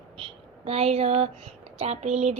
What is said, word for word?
Guys ચા પી લીધી.